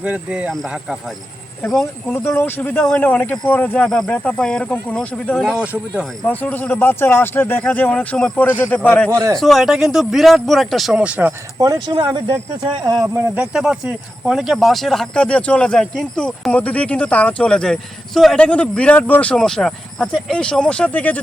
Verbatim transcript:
করে দিয়ে আমরা হাক্কা পারি এবং কোনো ধরনের অসুবিধা হয় না অনেকে পড়ে যায় বা ব্যথা পায় এরকম কোনো অসুবিধা হয় না অসুবিধা হয় বা ছোট ছোট বাচ্চারা আসলে দেখা যায় অনেক সময় পড়ে যেতে পারে সো এটা কিন্তু বিরাট বড় একটা সমস্যা অনেক সময় আমি দেখতে চাই মানে দেখতে পাচ্ছি অনেকে বাঁশের হাক্কা দিয়ে চলে যায় কিন্তু মধ্যে দিয়ে কিন্তু তারা চলে যায় সো এটা কিন্তু বিরাট বড় সমস্যা আচ্ছা এই সমস্যা থেকে